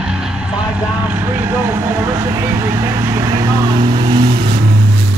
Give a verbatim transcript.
Five down, three go for Larissa Avery. Can she hang on?